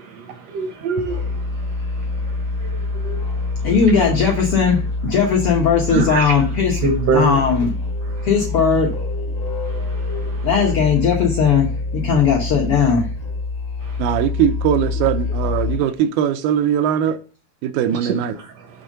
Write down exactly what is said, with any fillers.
And you got Jefferson, Jefferson versus um Pittsburgh. Um, Pittsburgh. Last game, Jefferson, he kind of got shut down. Nah, you keep calling Sutton. Uh, you gonna keep calling Sutton in your lineup? He played Monday night.